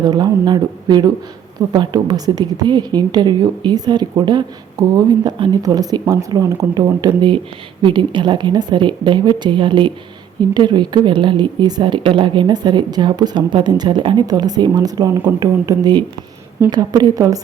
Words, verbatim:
అదోలా ఉన్నాడు వీడు తో పాటు బస్సు దిగితే ఇంటర్వ్యూ ఈసారి కూడా గోవింద అని తులసి మనసులో అనుకుంటూ ఉంటుంది. వీటిని ఎలాగైనా సరే డైవర్ట్ చేయాలి, ఇంటర్వ్యూకి వెళ్ళాలి, ఈసారి ఎలాగైనా సరే జాబు సంపాదించాలి అని తులసి మనసులో అనుకుంటూ ఉంటుంది. ఇంకా అప్పుడే తులసి